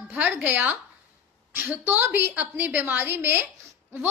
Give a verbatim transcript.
भर गया तो भी अपनी बीमारी में वो